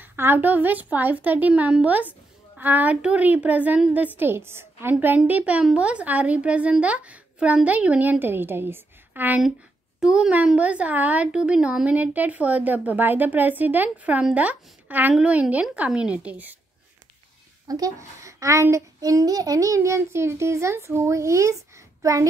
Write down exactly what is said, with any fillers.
out of which five hundred thirty members are to represent the states and twenty members are represent the from the union territories, and two members are to be nominated for the by the president from the Anglo-Indian communities. Okay, and India, any Indian citizens who is twenty